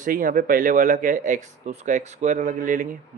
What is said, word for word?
से ही यहाँ पे पहले वाला क्या है एक्स, तो उसका एक्स स्क्वायर अलग ले लेंगे